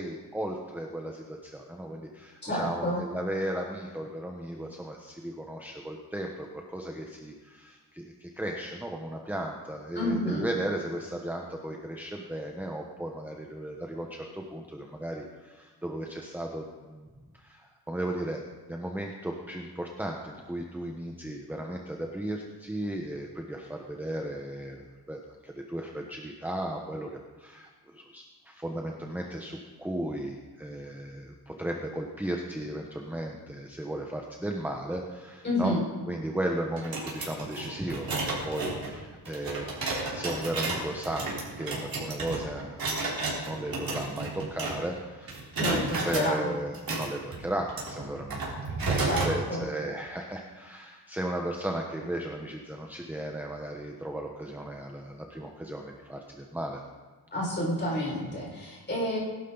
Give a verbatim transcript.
oltre quella situazione, no, quindi diciamo Certo. nella vera amica o il vero amico, insomma, si riconosce col tempo, è qualcosa che si che che cresce, no, come una pianta e devi Mh-mh. vedere se questa pianta poi cresce bene o poi magari r arriva a un certo punto che magari dopo che c'è stato, mhmm, come devo dire, nel momento più importante in cui tu inizi veramente ad aprirti e quindi a far vedere, beh, anche le tue fragilità, quello che su s fondamentalmente su cui, ehm, potrebbe colpirti eventualmente se vuole farti del male, no, Mh-mh. quindi quello è il momento diciamo decisivo, perché poi, ehm, se un vero amico sa che alcune cose non le dovrà mai toccare, Non le toccherà. chiaramente non le toccherà se è un vero amico. Se Esatto. se se è una persona che invece l'amicizia non ci tiene, magari trova l'occasione alla la prima occasione di farti del male. Assolutamente. E